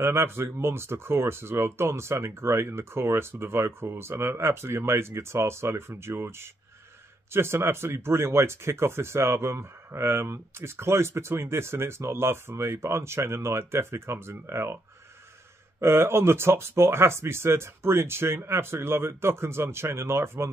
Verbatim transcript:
And an absolute monster chorus as well. Don sounding great in the chorus with the vocals, and an absolutely amazing guitar solo from George. Just an absolutely brilliant way to kick off this album. Um, it's close between this and It's Not Love for me, but Unchained the Night definitely comes in out uh, on the top spot, has to be said. Brilliant tune, absolutely love it. Dokken's Unchained the Night from